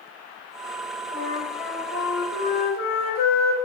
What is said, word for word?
(no speech)